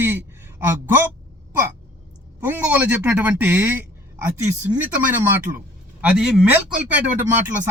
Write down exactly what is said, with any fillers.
ఆ గొప్ప పొంగువలు చెప్పినటువంటి అతి సున్నితమైన మాటలు, అది మేల్కొల్పేటువంటి మాటలు